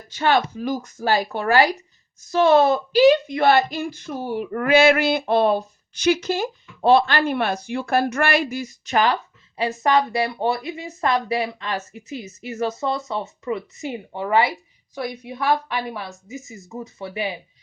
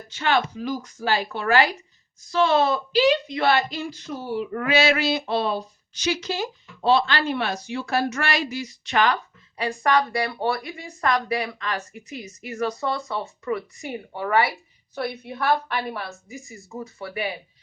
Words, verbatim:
chaff looks like. All right, so if you are into rearing of chicken or animals, you can dry this chaff and serve them, or even serve them as it is. Is a source of protein. All right, so if you have animals, this is good for them.